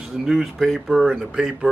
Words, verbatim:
The newspaper and the paper